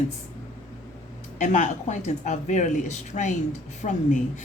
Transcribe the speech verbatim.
and my acquaintance are verily estranged from me.